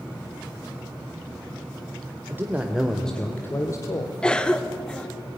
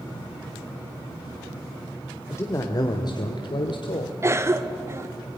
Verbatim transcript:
I did not know I was going to play this role.